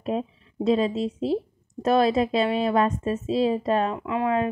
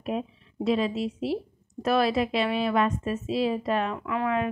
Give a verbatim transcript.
কে ঢেলে দিয়েছি। তো এটাকে আমি ভাজতেছি। এটা আমার